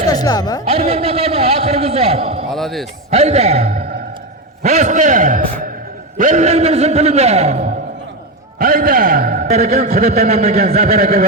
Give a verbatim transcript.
Taşlama. Armandalarni oxirgisi. Молодец. Hayda. Bosdi. ellik ming so'm puli bor. Hayda. Barakan xudo tomonidan zafar aka